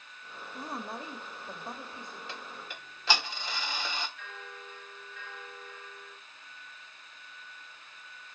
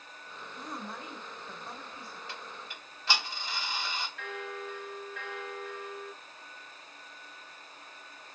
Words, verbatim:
Ah, Marie, the butter piece of